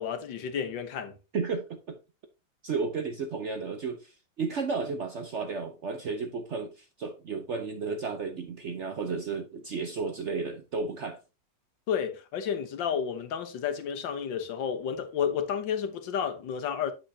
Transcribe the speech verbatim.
我要自己去电影院看。是我跟你是同样的，就一看到我就马上刷掉，完全就不碰有关于哪吒的影评啊，或者是解说之类的都不看。对，而且你知道我们当时在这边上映的时候，我的我我当天是不知道哪吒二